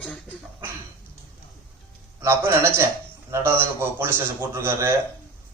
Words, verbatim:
நான் அப்போ நினைச்சேன், நட்டாதாங்க போலீஸ் ஸ்டேஷன் போட்டிருக்காரு,